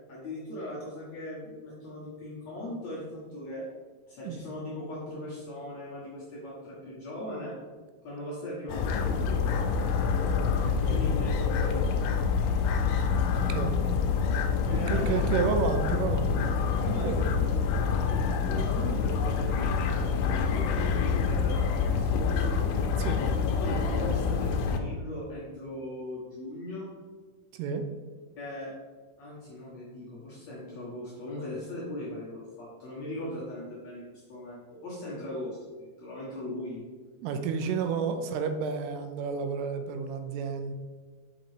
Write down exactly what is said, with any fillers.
Addirittura la cosa che mettono di più in conto è il fatto che se ci sono tipo quattro persone, ma di queste quattro è più giovane, fanno passare più. Ok, ok, va avanti, va avanti. Sì. Entro giugno. Sì. Che, anzi no, che dico, forse entro agosto, comunque d'estate pure pare che l'ho fatto, non mi ricordo esattamente bene in questo momento, forse entro agosto addirittura, entro lui. Ma il tirocinio sarebbe andare a lavorare per un'azienda?